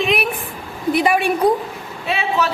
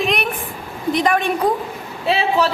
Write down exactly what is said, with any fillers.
Drinks দি দাও রিঙ্কু।